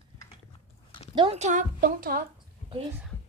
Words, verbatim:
Don't talk. Don't talk, please.